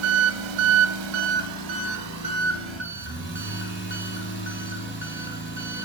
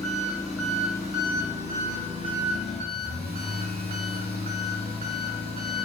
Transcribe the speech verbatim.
(no speech)